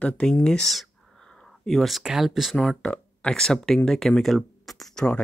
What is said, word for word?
the thing is your scalp is not accepting the chemical product.